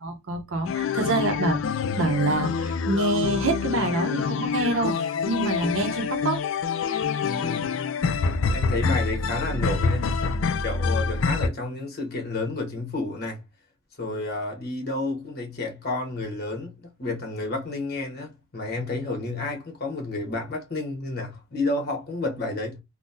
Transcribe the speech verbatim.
Có, có, có. Thật ra là bảo bảo là nghe hết cái bài đó thì không có nghe đâu, nhưng mà là nghe trên TikTok. Em thấy bài đấy khá là nổi đấy, kiểu được hát ở trong những sự kiện lớn của chính phủ này, rồi à, đi đâu cũng thấy trẻ con, người lớn, đặc biệt là người Bắc Ninh nghe nữa. Mà em thấy hầu như ai cũng có một người bạn Bắc Ninh, nên nào đi đâu họ cũng bật bài đấy.